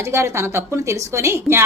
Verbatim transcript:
రాజుగారు తన తప్పును తెలుసుకొని